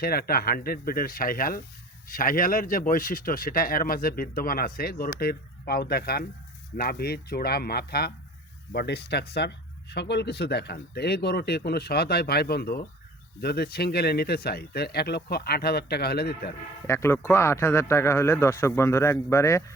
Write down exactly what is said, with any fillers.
একটা হান্ড্রেড ব্রিডের শাহিয়াল। শাহিয়ালের যে বৈশিষ্ট্য সেটা এর মাঝে বিদ্যমান আছে। গরুটির পাও দেখান, নাভি, চূড়া, মাথা, বডি স্ট্রাকচার সকল কিছু দেখান। তো এই গরুটি কোনো সহদায় ভাই বন্ধু যদি সিঙ্গেলে নিতে চাই তো এক লক্ষ আট হাজার টাকা হলে দিতে পারবে। এক লক্ষ আট হাজার টাকা হলে দর্শক বন্ধুরা একবারে